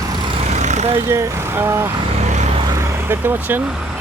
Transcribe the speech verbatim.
এটা এই যে দেখতে পাচ্ছেন